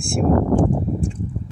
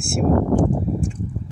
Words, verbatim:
Спасибо.